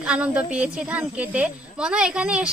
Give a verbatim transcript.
আনন্দ পেয়েছি ধান কেটে। মনে হয় এখানে